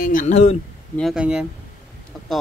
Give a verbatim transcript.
ngắn hơn nhé các anh em.